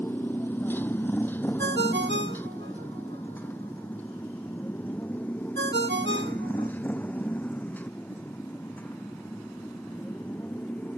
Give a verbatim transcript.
(no speech)